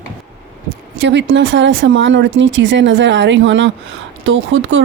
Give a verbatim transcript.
जब इतना सारा सामान और इतनी चीज़ें नज़र आ रही हो ना, तो ख़ुद को